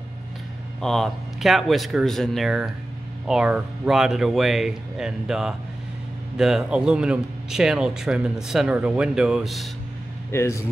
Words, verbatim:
Uh, cat whiskers in there are rotted away, and uh, the aluminum channel trim in the center of the windows is